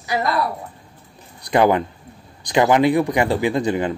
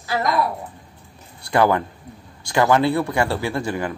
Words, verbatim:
Sekawan. Sekawan. Sekawan itu pikantuk pinten jenengan?